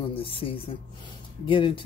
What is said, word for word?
this season. Get into